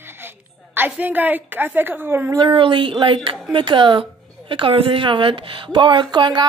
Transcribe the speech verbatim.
I think I I think I can literally like make a make a conversation of it, but we're going out.